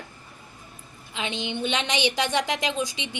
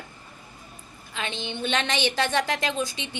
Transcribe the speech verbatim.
आणि मुलांना येता जाता त्या गोष्टी